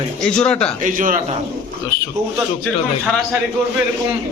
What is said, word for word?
এই জোড়াটা এই জোড়াটা দর্শক কবুতর যেরকম সারাসারি করবে এরকম